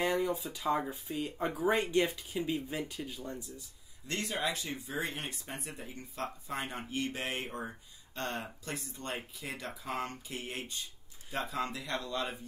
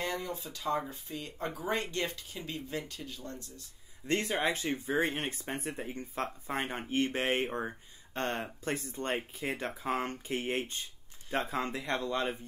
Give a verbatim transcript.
Annual photography. A great gift can be vintage lenses. These are actually very inexpensive that you can fi find on eBay or uh, places like K dot com, K E H dot com. They have a lot of